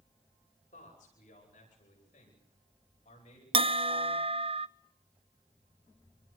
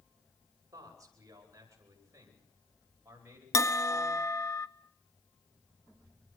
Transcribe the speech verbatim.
thoughts we all naturally think are made